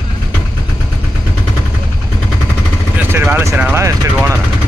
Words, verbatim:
Estate வேலை செய்கிறாங்களா? Estate ஓனரா?